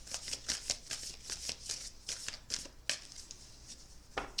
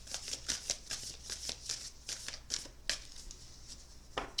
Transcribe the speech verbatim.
(no speech)